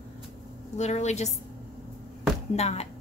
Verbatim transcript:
literally just not